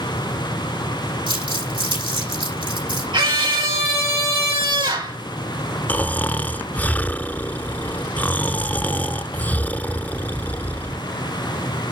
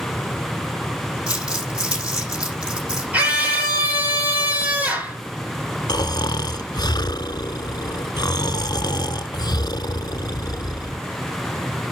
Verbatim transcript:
(no speech)